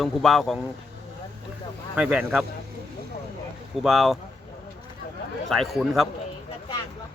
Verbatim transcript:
ตรงครูบาวของไม่แบนครับครูบาวสายขุนครับ